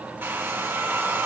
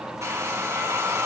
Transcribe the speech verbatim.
(no speech)